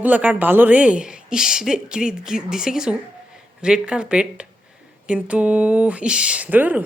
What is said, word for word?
ওগুলা কাঠ ভালো রে, ইস রে কি দিছে কিছু রেড কার্পেট, কিন্তু ইস ধর